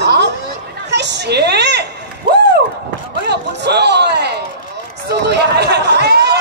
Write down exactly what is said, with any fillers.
好，开始。呜，哎呦，不错哎，速度也还很。